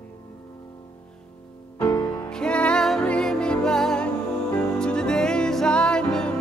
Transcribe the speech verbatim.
Carry me back to the days I knew.